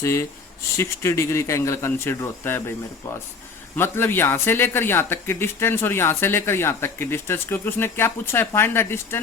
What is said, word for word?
से साठ डिग्री का एंगल कंसिडर होता है भाई मेरे पास। मतलब यहाँ से लेकर यहाँ तक की डिस्टेंस और यहाँ से लेकर यहाँ तक की डिस्टेंस, क्योंकि उसने क्या पूछा है, फाइंड द डिस्टेंस